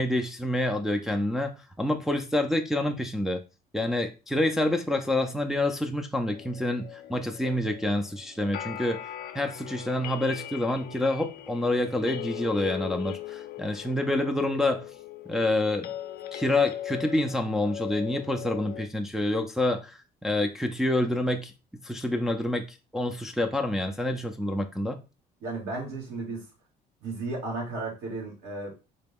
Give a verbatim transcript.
değiştirmeye adıyor kendine ama polisler de Kira'nın peşinde. Yani Kira'yı serbest bıraksalar aslında bir ara suç muç kalmayacak. Kimsenin maçası yemeyecek yani suç işlemeye. Çünkü her suç işlenen habere çıktığı zaman Kira hop onları yakalıyor. G G oluyor yani adamlar. Yani şimdi böyle bir durumda e, Kira kötü bir insan mı olmuş oluyor? Niye polisler bunun peşine düşüyor? Yoksa e, kötüyü öldürmek, suçlu birini öldürmek onu suçlu yapar mı yani? Sen ne düşünüyorsun bu durum hakkında? Yani bence şimdi biz diziyi ana karakterin e,